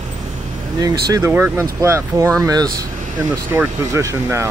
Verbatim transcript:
And you can see the workman's platform is in the stored position now.